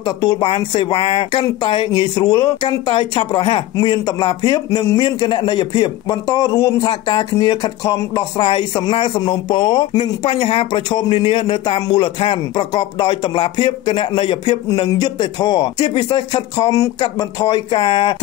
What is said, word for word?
ទទួលបានសេវាកាន់តែងាយស្រួលកាន់តែឆាប់រហ័សមានតម្លាភាពនិងមានគណនេយ្យភាពបន្តរួមសហការគ្នាខិតខំដោះស្រាយសំណើសំណូមពរនិងបញ្ហាប្រឈមនានានៅតាមមូលដ្ឋានប្រកបដោយតម្លាភាពគណនេយ្យភាពនិងយុត្តិធម៌ជាពិសេសខិតខំកាត់បន្ថយការ